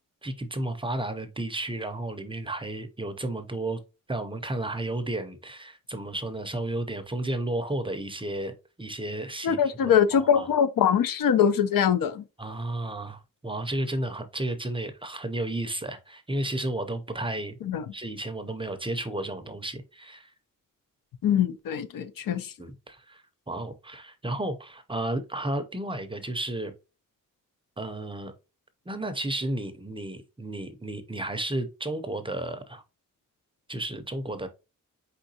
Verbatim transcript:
一个这么发达的地区，然后里面还有这么多，在我们看来还有点怎么说呢，稍微有点封建落后的一些一些是的，习俗文是的，就包化括皇室都是这样的。啊。哇，这个真的很，这个真的也很有意思哎，因为其实我都不太，是的，是以前我都没有接触过这种东西。嗯，对对，确实。哇哦，然后呃，还有另外一个就是，呃，那那其实你你你你你还是中国的，就是中国的